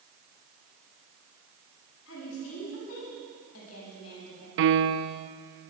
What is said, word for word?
Have you seen something? Again demanded Henry.